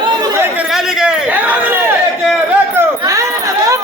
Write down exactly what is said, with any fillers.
ರೈತರ ರ್ಯಾಲಿಗೆ